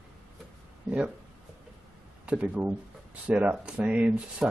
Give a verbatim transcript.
Yep, typical setup fans. So